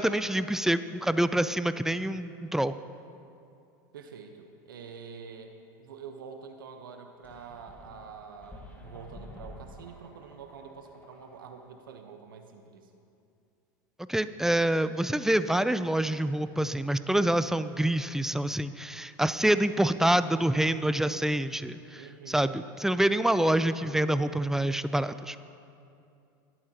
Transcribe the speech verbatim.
completamente limpo e seco, com o cabelo pra cima, que nem um, um troll. Perfeito. É, eu volto então agora pra... A, voltando pra o cassino e procurando um local onde eu posso comprar uma a roupa que eu falei, uma roupa mais simples. Ok. É, você vê várias lojas de roupa, assim, mas todas elas são grife, são assim, a seda importada do reino adjacente, sabe? Você não vê nenhuma loja que venda roupas mais baratas.